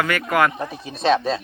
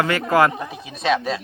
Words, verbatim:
เมฆก่อนปฏิกินแซ่บเด้อ